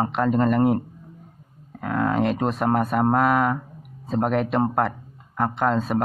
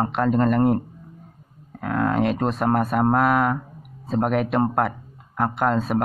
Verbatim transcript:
akal dengan langit, uh, iaitu sama-sama sebagai tempat, akal sebagai